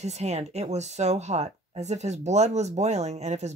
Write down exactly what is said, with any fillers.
his hand. It was so hot, as if his blood was boiling, and if his